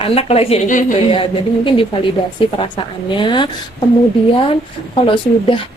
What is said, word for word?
anak lagi gitu ya. Jadi mungkin divalidasi perasaannya, kemudian kalau sudah